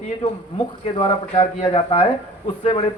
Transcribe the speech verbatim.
ये जो मुख के द्वारा प्रचार किया जाता है उससे बड़े